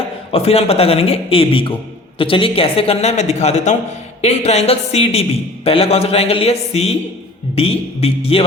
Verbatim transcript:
और फिर हम पता करेंगे ए बी को। तो चलिए कैसे करना है मैं दिखा देता हूं। In triangle C D B, पहला कौन सा ट्राइंगल लिया, सी डी बी, ये